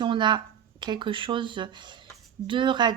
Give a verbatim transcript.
on a quelque chose de radical.